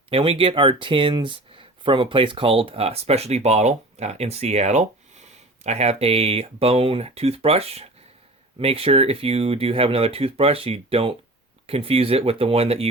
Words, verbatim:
And we get our tins from a place called uh, Specialty Bottle uh, in Seattle. I have a bone toothbrush. Make sure if you do have another toothbrush, you don't confuse it with the one that you